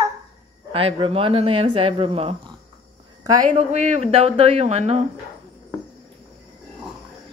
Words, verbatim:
Eyebrow mo? Ano nangyari sa eyebrow mo? Kain, huwag mo daw daw yung ano.